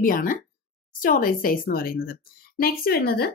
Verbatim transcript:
ാണ് storage size എന്ന് പറയുന്നത്. നെക്സ്റ്റ് വരുന്നത്